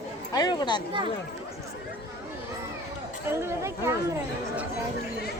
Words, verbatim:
அழுவக்கூடாது. Camera